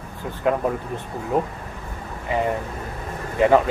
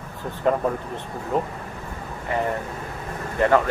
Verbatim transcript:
So sekarang baru tujuh sepuluh and they're not